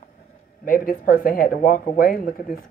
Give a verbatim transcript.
Maybe this person had to walk away. Look at this